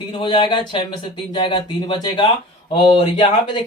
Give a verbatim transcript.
तीन हो जाएगा, छह में से तीन जाएगा, तीन बचेगा। और यहाँ पे देखिए